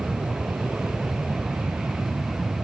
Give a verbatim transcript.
(no speech)